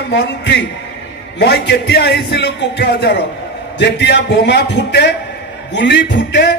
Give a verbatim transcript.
মন্ত্ৰী মই কেতিয়া আহিছিলো কোকৰাঝাৰত যেতিয়া বোমা ফুটে গুলি ফুটে